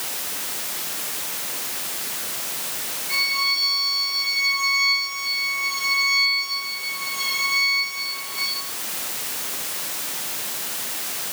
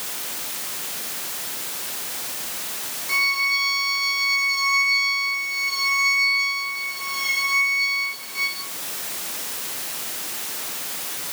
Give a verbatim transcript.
(no speech)